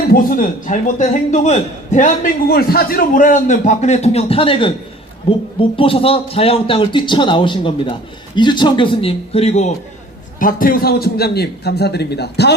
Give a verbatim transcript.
보수는, 잘못된 행동은, 대한민국을 사지로 몰아넣는 박근혜 대통령 탄핵은 못, 못 보셔서 자유한국당을 뛰쳐나오신 겁니다. 이주천 교수님, 그리고 박태우 사무총장님 감사드립니다. 다음